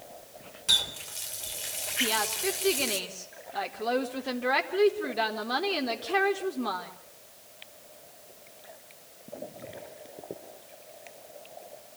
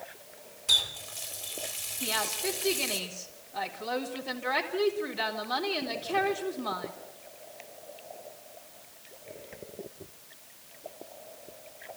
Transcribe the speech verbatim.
He had fifty guineas. I closed with him directly, threw down the money, and the carriage was mine.